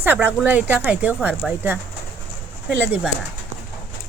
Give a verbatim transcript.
চাবড়াগুলো এটা খাইতেও পারবা, এটা ফেলে দিবা না।